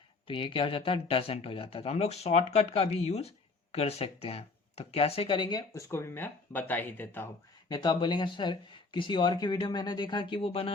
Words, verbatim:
तो ये क्या हो जाता है, डजंट हो जाता है। तो हम लोग शॉर्टकट का भी यूज कर सकते हैं। तो कैसे करेंगे उसको भी मैं बता ही देता हूँ। नहीं तो आप बोलेंगे सर किसी और की वीडियो मैंने देखा कि वो बना